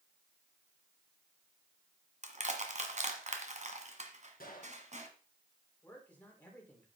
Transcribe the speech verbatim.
Work is not everything.